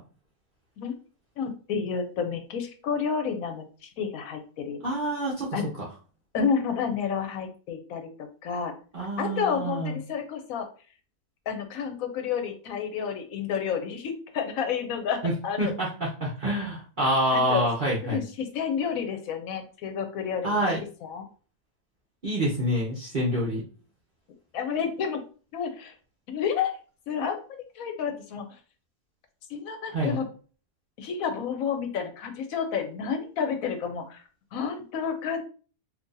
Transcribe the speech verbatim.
うん、日本っていうとメキシコ料理なのにチリが入ってる。ああ、そっかあ、そっか。うん、ハバネロ入っていたりとか、あとは本当にあそれこそ、あの、韓国料理、タイ料理、インド料理、辛いのがある。ああと、あ、はいうん、はい。四川料理ですよね。中国料理のああ、四川。いいですね、四川料理。あのね、でも、うん食べないです。あんまり書いて私も、口のはい。中が火がボーボーみたいな感じ状態で何食べてるかもう、本当わかんない。